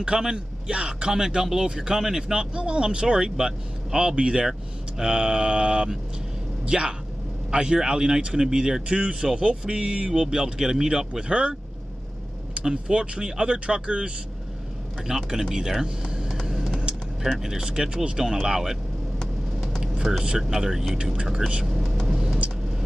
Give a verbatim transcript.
coming? Yeah, comment down below if you're coming. If not, oh well, I'm sorry, but I'll be there. Um, yeah, I hear Allie Knight's going to be there too, so hopefully we'll be able to get a meet up with her. Unfortunately, other truckers are not going to be there. Apparently their schedules don't allow it for certain other YouTube truckers.